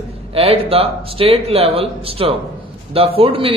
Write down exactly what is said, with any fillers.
at the state level store. The food